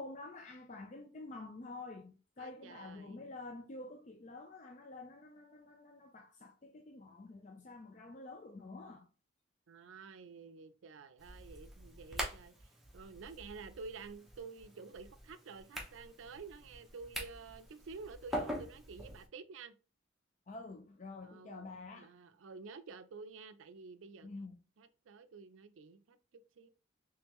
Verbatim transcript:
khô nó nó ăn toàn cái cái mầm thôi, cây của bà vừa mới lên chưa có kịp lớn đó, nó lên nó nó nó nó nó, nó vặt sạch cái cái cái ngọn thì làm sao mà rau nó lớn được nữa. Ôi vậy trời ơi, vậy vậy trời. Rồi, nó nghe là tôi đang tôi chuẩn bị bắt khách rồi, khách đang tới, nó nghe tôi uh, chút xíu nữa tôi tôi nói chuyện với bà tiếp nha. Ừ rồi tôi ờ, chờ bà. À, ờ nhớ chờ tôi nha, tại vì bây giờ ừ. khách tới tôi nói chuyện với khách chút xíu.